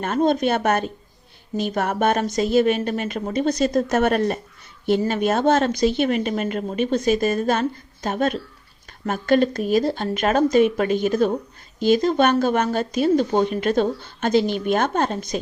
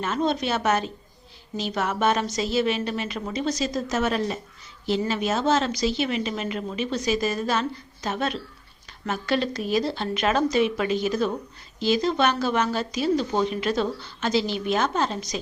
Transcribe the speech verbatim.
நான் ஒரு வியாபாரி. நீ வியாபாரம் செய்ய வேண்டும் என்று முடிவு செய்தது தவறல்ல. என்ன வியாபாரம் செய்ய வேண்டும் என்று முடிவு செய்ததுதான் தவறு. மக்களுக்கு எது அன்றாடம் தேவைப்படுகிறதோ, எது வாங்க வாங்க தீர்ந்து போகின்றதோ அதை நீ வியாபாரம் செய்.